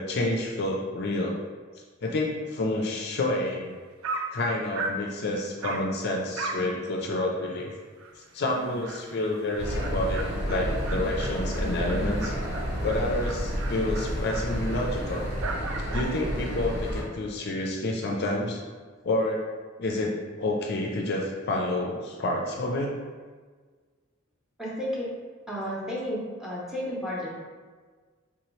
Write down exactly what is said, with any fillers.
change felt real. I think feng shui kind of mixes common sense with cultural belief. Some rules feel very symbolic, like directions and elements, but others feel surprisingly logical. Do you think people take it too seriously sometimes? Or is it okay to just follow parts of it? I think it, uh, thinking, uh, taking part